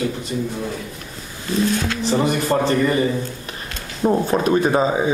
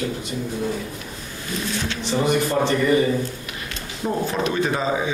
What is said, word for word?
Puțin, să nu zic foarte grele. Nu, foarte, uite, dar